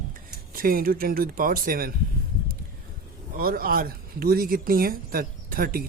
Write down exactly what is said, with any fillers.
Three into ten to the power seven. और are दूरी कितनी है थर्टी,